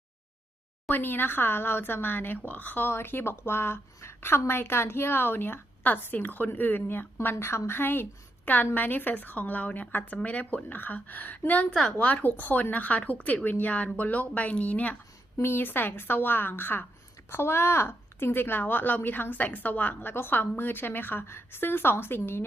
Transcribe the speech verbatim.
วันนี้นะคะเราจะมาในหัวข้อที่บอกว่าทำไมการที่เราเนี่ยตัดสินคนอื่นเนี่ยมันทำให้การ manifest ของเราเนี่ยอาจจะไม่ได้ผลนะคะ เนื่องจากว่าทุกคนนะคะทุกจิตวิญญาณบนโลกใบนี้เนี่ยมีแสงสว่างค่ะ เพราะว่าจริงๆแล้วอะเรามีทั้งแสงสว่างแล้วก็ความมืดใช่ไหมคะซึ่งสองสิ่งนี้